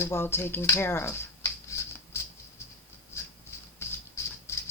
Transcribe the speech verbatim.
well taken care of.